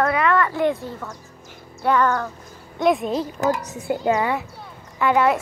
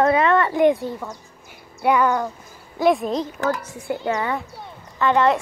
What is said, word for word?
Oh, now Lizzie wants. Now Lizzie wants to sit there, and now it's